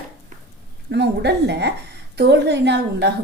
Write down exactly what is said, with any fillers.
நம்ம உடல்ல தோள்களினால் உண்டாக